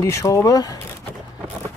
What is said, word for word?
die Schraube.